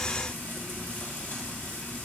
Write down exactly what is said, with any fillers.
(no speech)